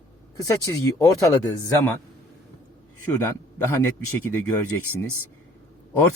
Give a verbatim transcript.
Kısa çizgiyi ortaladığı zaman şuradan daha net bir şekilde göreceksiniz.